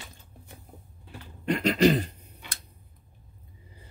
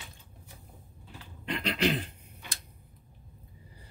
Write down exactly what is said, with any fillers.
(no speech)